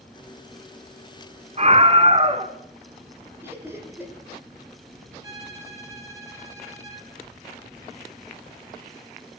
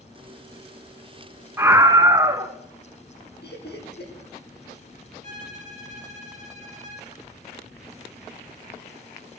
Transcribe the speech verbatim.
(no speech)